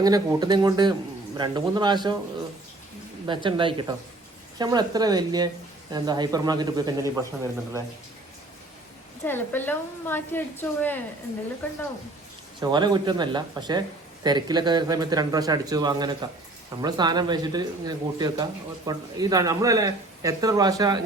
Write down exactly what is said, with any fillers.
അങ്ങനെ കൂട്ടുന്നതും കൊണ്ട് രണ്ട് മൂന്ന് പ്രാവശ്യം വെച്ചുണ്ടായി കേട്ടോ. പക്ഷെ നമ്മൾ എത്ര വലിയ എന്താ ഹൈപ്പർ മാർക്കറ്റ് പോയി കഴിഞ്ഞാൽ ഈ ഭക്ഷണം വരുന്നുണ്ടല്ലേ, ചിലപ്പെല്ലാം മാറ്റി അടിച്ചോ എന്തെങ്കിലുമൊക്കെ ഉണ്ടാവും. ചോര കുറ്റൊന്നുമല്ല, പക്ഷെ തിരക്കിലൊക്കെ സമയത്ത് രണ്ടു പ്രാവശ്യം അടിച്ചു അങ്ങനെയൊക്കെ നമ്മൾ സാധനം വെച്ചിട്ട് ഇങ്ങനെ കൂട്ടി വെക്കാം. ഇതാണ് നമ്മളല്ലേ എത്ര പ്രാവശ്യം